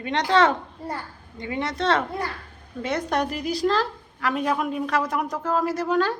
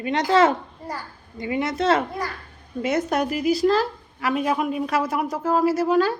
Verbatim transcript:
দিবি না তো? দিবি না তো? বেশ, তাও তুই দিস না। আমি যখন ডিম খাবো তখন তোকেও আমি দেবো না।